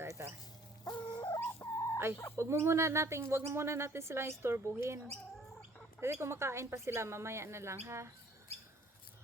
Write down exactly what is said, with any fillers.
Ito. Ay, wag mo muna natin, wag mo muna natin silang istorbohin. Kasi kumakain pa sila, mamaya na lang ha.